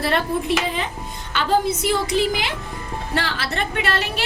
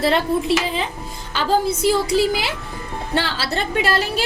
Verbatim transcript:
अदरक कूट लिया है। अब हम इसी ओखली में अपना अदरक भी डालेंगे।